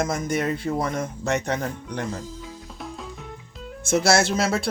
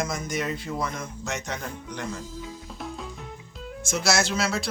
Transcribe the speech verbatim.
lemon there if you want to bite on a lemon. So guys, remember to